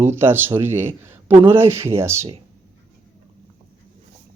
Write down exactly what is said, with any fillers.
তার শরীরে পুনরায় ফিরে আসে।